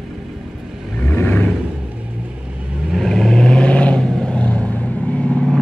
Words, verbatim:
(no speech)